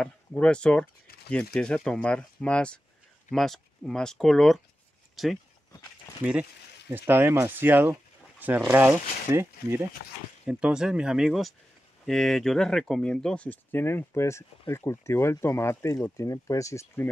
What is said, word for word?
gruesor y empieza a tomar más, más, más color, ¿sí? Mire, está demasiado cerrado, ¿sí? Mire, entonces mis amigos, eh, yo les recomiendo, si ustedes tienen pues el cultivo del tomate y lo tienen pues, si es primero